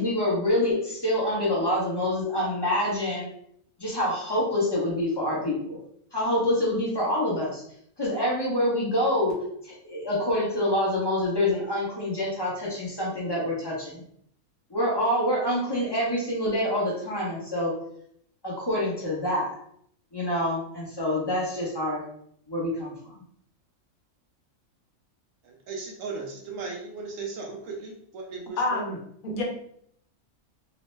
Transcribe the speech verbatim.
we were really still under the laws of Moses, imagine just how hopeless it would be for our people, how hopeless it would be for all of us. Because everywhere we go, according to the laws of Moses, there's an unclean Gentile touching something that we're touching. We're all, we're unclean every single day, all the time. And so according to that, you know, and so that's just our, where we come from. Hey, hold on, Sister Maya, you want to say something quickly? What they um,